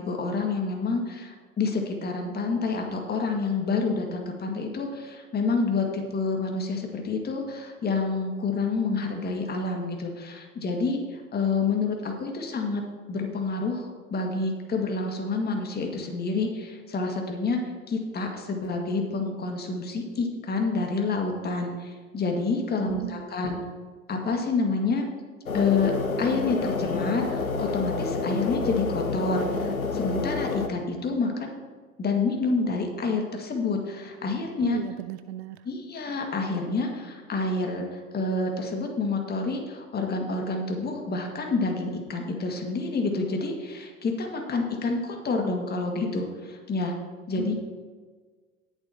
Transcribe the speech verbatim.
ke orang yang memang di sekitaran pantai atau orang yang baru datang ke pantai itu memang dua tipe manusia seperti itu yang kurang menghargai alam gitu. Jadi, eee, menurut aku itu sangat berpengaruh bagi keberlangsungan manusia itu sendiri. Salah satunya kita sebagai pengkonsumsi ikan dari lautan. Jadi kalau misalkan, apa sih namanya, eee, airnya tercemar, otomatis airnya jadi kotor. Sementara ikan itu makan dan minum dari air tersebut. Akhirnya Iya, benar benar. iya, akhirnya air, eee, tersebut mengotori organ-organ tubuh, bahkan daging ikan itu sendiri gitu. Jadi kita makan ikan kotor dong kalau gitu. Ya, jadi